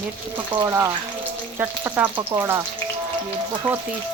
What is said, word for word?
मिर्च पकौड़ा, चटपटा पकौड़ा, ये बहुत ही